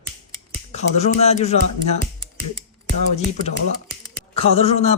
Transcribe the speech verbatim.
烤的时候呢，就是说你看，对，打火机不着了。烤的时候呢，